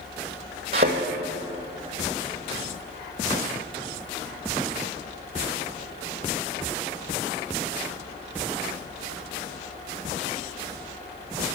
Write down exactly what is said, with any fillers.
(no speech)